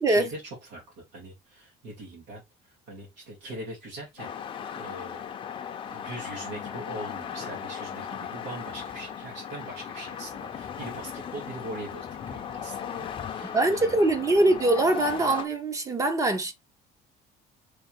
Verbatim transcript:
Evet. şeyleri çok farklı. Hani, ne diyeyim ben, hani, işte, kelebek yüzerken, eee, düz yüzme gibi olmuyor, serbest yüzme gibi. Bu bambaşka bir şey. Gerçekten başka bir şey aslında. Biri basketbol, biri voleybol gibi aslında. Bence de öyle. Niye öyle diyorlar ben de anlayabilmiş değilim. Ben de aynı ş